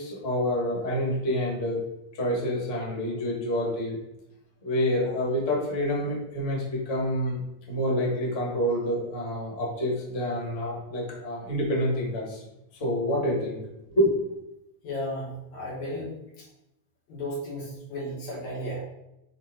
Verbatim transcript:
our identity and uh, choices and individuality, where uh, without freedom humans become more likely controlled uh, objects than uh, like uh, independent thinkers. So what do you think? Yeah, I will. Those things will certainly happen.